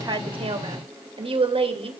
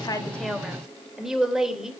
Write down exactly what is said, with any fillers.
cried the tailor. "Have you a lady?"